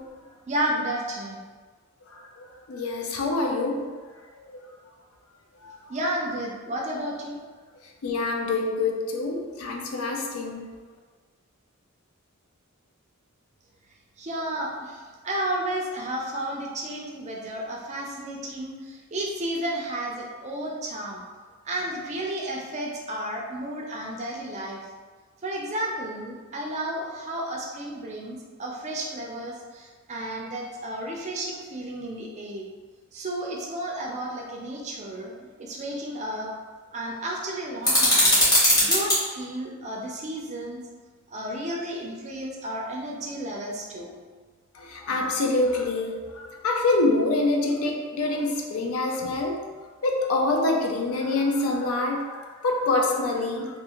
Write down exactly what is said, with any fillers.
Yeah, good afternoon. Yes, how are you? Yeah, I'm good. What about you? Yeah, I'm doing good too. Thanks for asking. Yeah, I always have found the changing weather a fascinating. Each season has its own charm and it really affects our mood and daily life. For example, I love how a spring brings a fresh flowers and that's a refreshing feeling in the air. So it's more about like a nature. It's waking up and after a long night, don't feel uh, the seasons uh, really influence our energy levels too. Absolutely. I feel more energetic during spring as well, with all the greenery and sunlight. But personally,